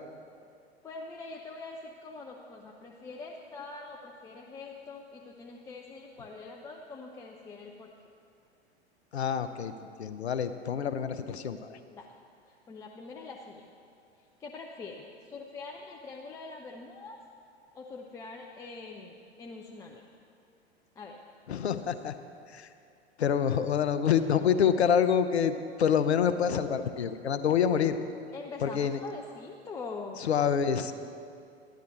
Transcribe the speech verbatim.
Pues mira, yo te voy a decir como dos cosas, prefieres tal o prefieres esto, y tú tienes que decir cuál de las dos, como que decir el por qué. Ah, ok, te entiendo. Dale, ponme la primera situación, padre. Dale. Bueno, la primera es la siguiente. ¿Qué prefieres? ¿Surfear en el Triángulo de las Bermudas o surfear en, en un tsunami? A ver. Pero no, no pudiste buscar algo que por lo menos me pueda salvar, porque yo creo que no voy a morir. Empezamos porque suavecito. Suaves.